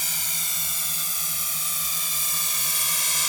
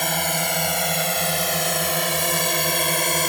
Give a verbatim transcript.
(no speech)